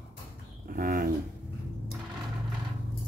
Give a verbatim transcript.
Hmm.